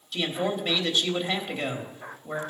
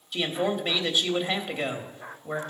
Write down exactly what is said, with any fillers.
She informed me that she would have to go, where